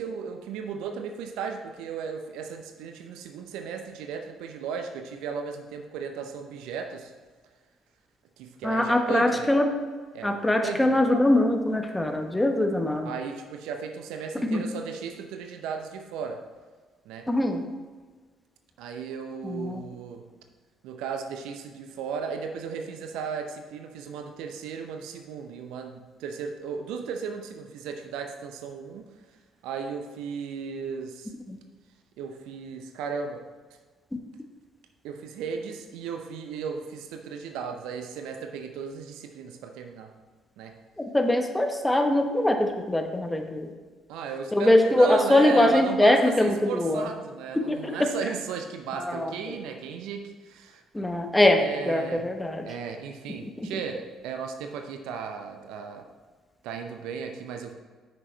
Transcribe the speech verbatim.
O, o que me mudou também foi o estágio, porque eu, eu, essa disciplina eu tive no segundo semestre direto depois de lógica, eu tive ela ao mesmo tempo com orientação a objetos. Que, que a, a prática, ela, é, a prática ela ajuda muito, né, cara? Jesus amado. Aí, tipo, eu tinha feito um semestre inteiro, eu só deixei a estrutura de dados de fora, né? Uhum. Aí eu, uhum. no caso, deixei isso de fora, aí depois eu refiz essa disciplina, fiz uma do terceiro e uma do segundo, e uma do terceiro, duas do terceiro e uma do segundo, fiz atividade de extensão um, aí eu fiz, eu fiz, caramba, eu fiz redes e eu fiz, eu fiz estrutura de dados, aí esse semestre eu peguei todas as disciplinas para terminar, né? Você é bem esforçado, não vai ter dificuldade para arranjar emprego. Ah, eu, eu vejo que não, a sua né? linguagem técnica é muito boa. Não é só isso que basta, não. ok, né? Quem indica? Não. É, é, é verdade. É, enfim, Tchê, é, nosso tempo aqui tá, tá, tá indo bem aqui, mas eu